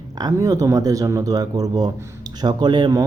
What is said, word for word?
আমিও তোমাদের জন্য দোয়া করব। সকলের